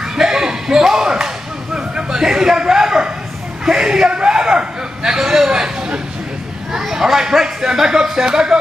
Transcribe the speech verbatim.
Katie, keep going. Katie, you gotta grab her. Katie, you gotta grab her. Now go the other way. All right, break. Stand back up. Stand back up.